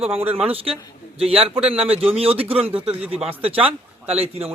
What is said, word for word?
ভাঙড়ের মানুষকে যে এয়ারপোর্টের নামে জমি অধিগ্রহণ হতে যদি বাঁচতে চান তাহলে এই তৃণমূল